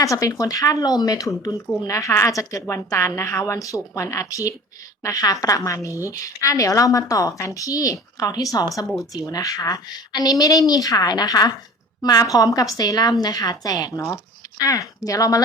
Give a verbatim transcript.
อาจจะเป็นคนธาตุลมเมถุนตุลกุมนะคะอาจจะเกิดวันจันทร์นะคะวันศุกร์วันอาทิตย์นะคะประมาณนี้อ่ะเดี๋ยวเรามาต่อกันที่กองที่สองสบู่จิ๋วนะคะอันนี้ไม่ได้มีขายนะคะมาพร้อมกับเซรั่มนะคะแจกเนาะอ่ะเดี๋ยวเรามา